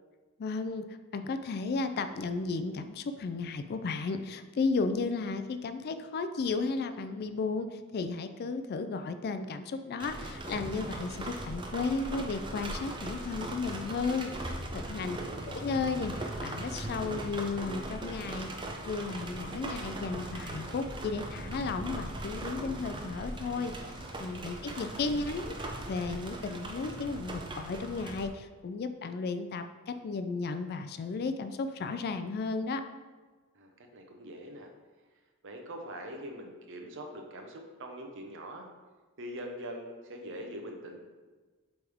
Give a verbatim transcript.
Vâng, bạn có thể, a, tập nhận diện cảm xúc hàng ngày của bạn. Ví dụ như là khi cảm thấy khó chịu hay là bạn bị buồn thì hãy cứ thử gọi tên cảm xúc đó. Làm như vậy sẽ giúp bạn quen với việc quan sát bản thân của mình hơn. Thực hành nghỉ ngơi nè, bạn hít sâu nhiều lần trong ngày, vừa là mỗi ngày dành vài phút chỉ để thả lỏng và chú ý đến hơi thở thôi. Còn bạn viết nhật ký ngắn về những tình huống khiến bạn bực bội trong ngày cũng giúp bạn luyện tập cách nhìn nhận và xử lý cảm xúc rõ ràng hơn đó.